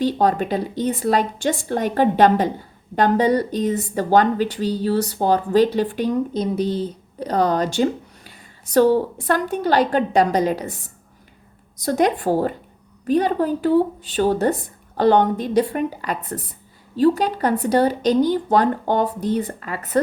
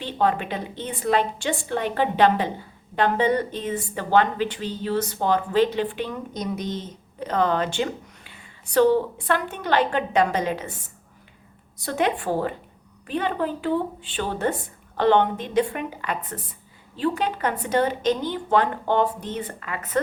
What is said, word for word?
p orbital is like just like a dumbbell. Dumbbell is the one which we use for weightlifting in the uh, gym. So something like a dumbbell it is. So therefore, we are going to show this along the different axes. You can consider any one of these axes